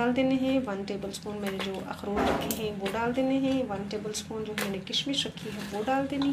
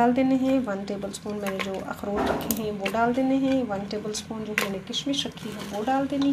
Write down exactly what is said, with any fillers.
डाल देने हैं। वन टेबल स्पून मैंने जो अखरोट रखे हैं वो डाल देने हैं। वन टेबल स्पून जो मैंने किशमिश रखी है वो डाल देनी